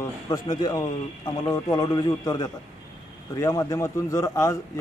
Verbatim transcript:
प्रश्न ते आम्हाला टोलाटोलीची उत्तर देतात. तर या माध्यमातून जर आज